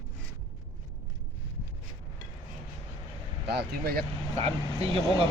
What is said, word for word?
ตากทิ้งไปสักสามสี่ชั่วโมงครับ